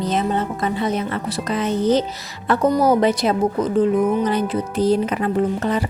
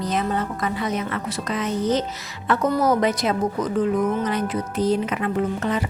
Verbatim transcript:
ya melakukan hal yang aku sukai. Aku mau baca buku dulu, ngelanjutin karena belum kelar